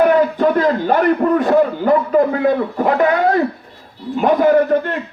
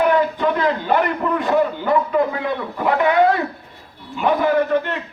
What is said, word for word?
যদি নারী পুরুষের নগ্ন মিলন ঘটে, মাজারে যদি